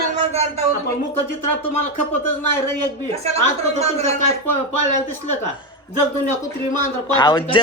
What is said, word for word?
मुख चित्रात तुम्हाला खपतच नाही रे एक बी. आज तुमचं काय पाळल्याला दिसलं का? जग दुनिया कुत्री मांजर